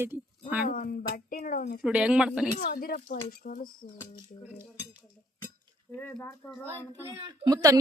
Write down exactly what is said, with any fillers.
ಬಟ್ಟೆ ನೋಡಿ ಹೆಂಗ್ ಮಾಡ್ತಾನೆ ಮುತ್ತ